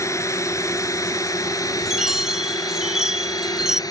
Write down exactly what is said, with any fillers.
(no speech)